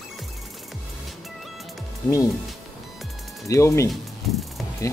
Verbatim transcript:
Mi, Xiaomi. Okay.